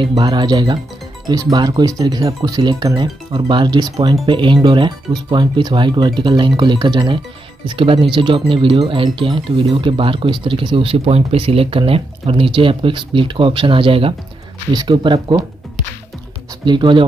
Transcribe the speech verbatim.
एक बार आ जाएगा। तो इस बार को इस तरीके से आपको सिलेक्ट करना है और बार जिस पॉइंट पे एंड हो रहा है उस पॉइंट पे इस वाइट वर्टिकल लाइन को लेकर जाना है। इसके बाद नीचे जो आपने वीडियो ऐड किया है तो वीडियो के बार को इस तरीके से उसी पॉइंट पे सिलेक्ट करना है और नीचे आपको एक स्प्लिट का ऑप्शन आ जाएगा। तो इसके ऊपर आपको स्प्लिट वाले